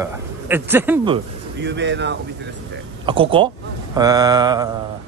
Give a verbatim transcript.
え、全部有名なお店ですって。あ、ここ？へー。